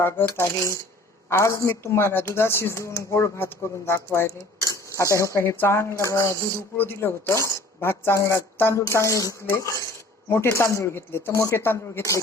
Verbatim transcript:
स्वागत आहे। आज मी तुम्हाला दुधात शिजवून गोड भात करून दाखवायले। आता हे काही चांगलं दूध उकळू दिलं होतं, भात चांगला, तांदूळ चांगले घेतले, मोठे तांदूळ घेतले तर मोठे तांदूळ घेतले